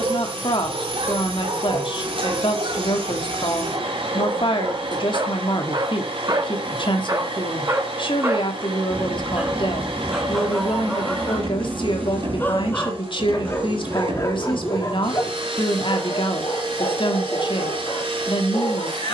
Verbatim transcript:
not frost put on my flesh, I felt the ropers call, nor fire for just my marble feet could keep the chancel cool. Surely after you are what is called dead, you will be willing that the four ghosts you have left behind should be cheered and pleased by your mercies, will you not? Through an abbey gallery, the stones are changed. Then you